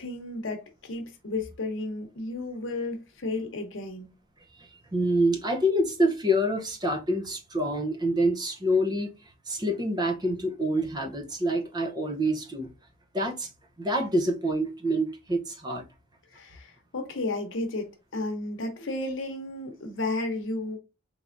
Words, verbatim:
thing that keeps whispering, you will fail again. Hmm, I think it's the fear of starting strong and then slowly slipping back into old habits like I always do. That's that disappointment hits hard. Okay, I get it. And that feeling where you